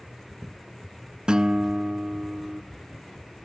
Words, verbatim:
(no speech)